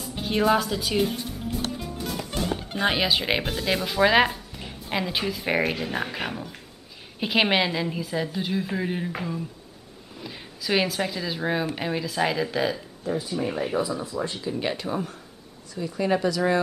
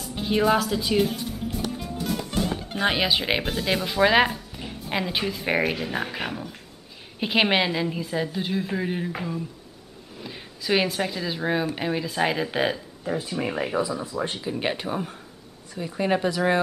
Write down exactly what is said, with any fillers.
he lost a tooth, not yesterday, but the day before that, and the tooth fairy did not come. He came in and he said, the tooth fairy didn't come. So we inspected his room and we decided that there was too many Legos on the floor, she couldn't get to them. So we cleaned up his room.